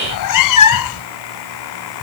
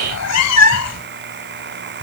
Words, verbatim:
(no speech)